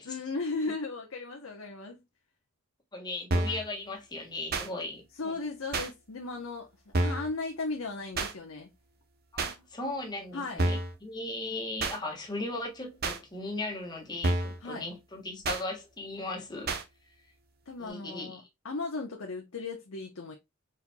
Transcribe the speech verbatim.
うん、わかりますわかります。ここね、伸び上がりますよね、すごい。そうですそうです。でもあのあんな痛みではないんですよね。そうなんですね。はい、えー、あ、それはちょっと気になるので、ちょっとネットで探してみます。多分あの、えー、アマゾンとかで売ってるやつでいいと思い